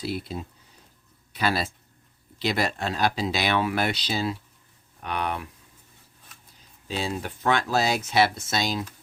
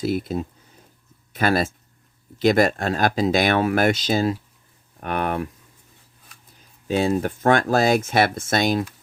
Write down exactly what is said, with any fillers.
so you can kind of give it an up and down motion. Um, then the front legs have the same